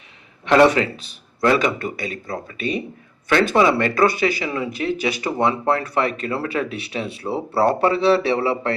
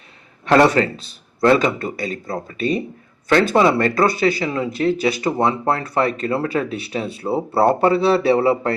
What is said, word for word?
Hello friends, welcome to ఎలి property. Friends, మన metro station నుంచి just one point five kilometre డిస్టెన్స్లో ప్రాపర్గా డెవలప్ అయిన